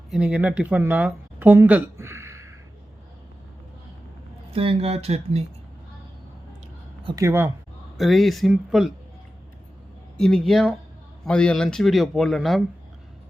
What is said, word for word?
இன்றைக்கி என்ன டிஃபன்னா பொங்கல், தேங்காய் சட்னி. ஓகேவா, வெரி சிம்பிள். இன்றைக்கி ஏன் மதியம் லஞ்ச் வீடியோ போடலன்னா